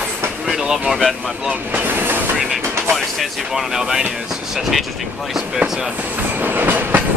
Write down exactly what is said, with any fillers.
read a lot more about it in my blog. I've written a quite extensive one on Albania. It's just such an interesting place, but uh,